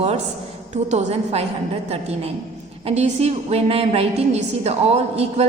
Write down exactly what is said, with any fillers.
towards two thousand five hundred thirty-nine. And you see, when I am writing, you see the all equal